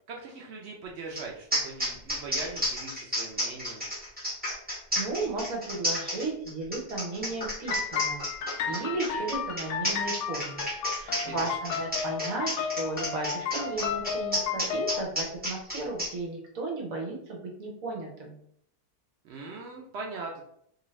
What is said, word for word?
Как таких людей поддержать, чтобы не боялись делиться своим мнением? Ну, можно предложить делиться мнением письменно или через анонимные формы. Важно дать понять, что любая точка зрения ценится, и создать атмосферу, где никто не боится быть непонятым. М, понятно.